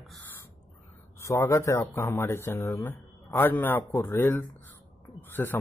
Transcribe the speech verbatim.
स्वागत है आपका हमारे चैनल में। आज मैं आपको रेल से